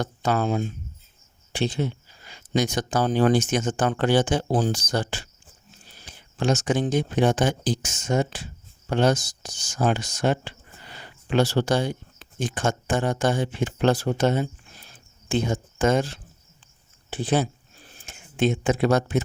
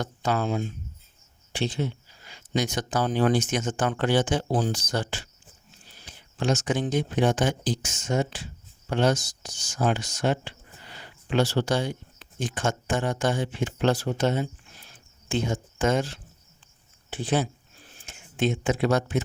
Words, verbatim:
सत्तावन, ठीक है, नहीं सत्तावन नहीं, उन्नीस या सत्तावन कट जाता है उनसठ, प्लस करेंगे फिर आता है इकसठ प्लस सड़सठ प्लस होता है इकहत्तर आता है, फिर प्लस होता है तिहत्तर, ठीक है, तिहत्तर के बाद फिर